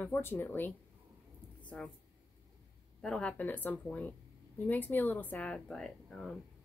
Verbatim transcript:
unfortunately. So that'll happen at some point. It makes me a little sad, but um,